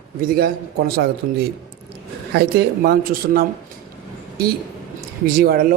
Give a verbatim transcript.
విధిగా కొనసాగుతుంది. అయితే మనం చూస్తున్నాం ఈ విజయవాడలో